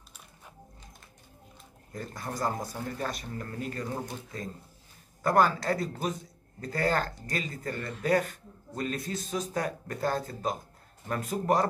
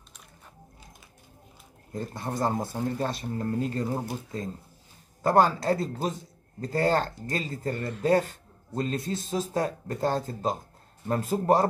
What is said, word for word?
يا ريت نحافظ على المسامير دي عشان لما نيجي نربط تاني. طبعا ادي الجزء بتاع جلدة الرداخ واللي فيه السوستة بتاعة الضغط، ممسوك بأربع